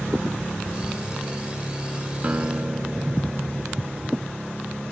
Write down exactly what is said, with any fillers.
(no speech)